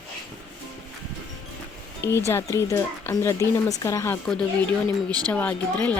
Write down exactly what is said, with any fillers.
ಈ ಜಾತ್ರೆದು ಅಂದ್ರೆ ದಿ ನಮಸ್ಕಾರ ಹಾಕೋದು ವಿಡಿಯೋ ನಿಮಗೆ ಇಷ್ಟವಾಗಿದ್ದರೆ